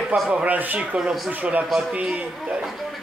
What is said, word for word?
Papa Francisco nos puso la patita.